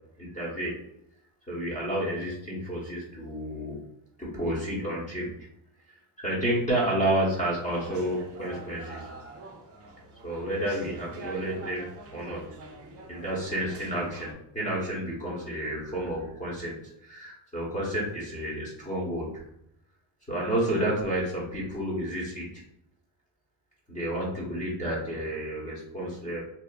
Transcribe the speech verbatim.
interfere. So we allow existing forces to to proceed unchecked. So I think that allowance has also consequences. So whether we acknowledge them or not, in that sense, inaction inaction becomes a form of consent. So consent is a, a strong word. So and also that's why some people resist it. They want to believe that uh, response. Uh,